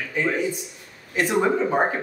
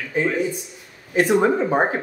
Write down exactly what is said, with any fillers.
It, it's it's a limited market.